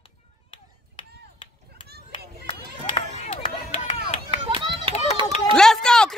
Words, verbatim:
Let's go.